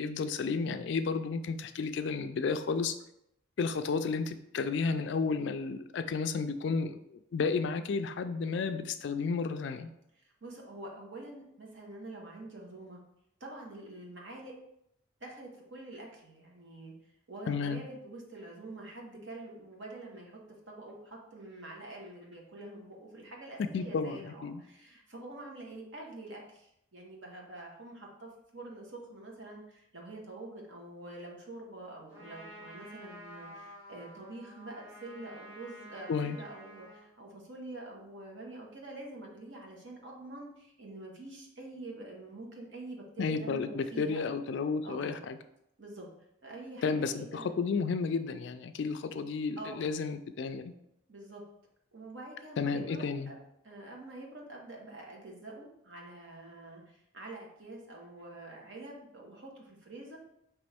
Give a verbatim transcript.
يفضل سليم؟ يعني إيه برضه ممكن تحكي لي كده من البداية خالص، إيه الخطوات اللي أنتِ بتاخديها من أول ما الأكل مثلًا بيكون باقي معاكِ لحد ما بتستخدميه مرة تانية؟ بُص، هو أولًا مثلًا أنا لو عندي عزومة، طبعًا ال المعالق دخلت في كل الأكل، يعني تمام. واتضربت وسط العزومة، حد كَل وبدل أمّا يحط في طبقه حط معلقة من اللي بياكلها من بُقّه في الحاجة أكيد الأساسية زي طبعًا، ال آه، أكيد. فباقوم عاملة إيه، أغلي الأكل، يعني ب باقوم حاطاه في فرن سخن مثلًا لو هي طواجن أو لو شوربة أو لو مثلًا آآ طبيخ بقى بسلة أو رز آآ بسلة كويس. أو أو فاصوليا أو بامية أو كده، لازم أغليه علشان أضمن إن ما فيش أي ب ممكن أي بكتيريا أي ب تنمو بكتيريا فيها. أو تلوث أو أي آه، حاجة. بالضبط، أي تمام، حاجة بس بس ي الخطوة دي مهمة جدًا، يعني أكيد الخطوة دي ل آه، لازم تتعمل. بالضبط، وبعد كده أمّا تمام، إيه يبرد تاني؟ أ آآ أمّا يبرد أبدأ بقى أجزّأه على على أكياس أو علب وأحطه في الفريزر.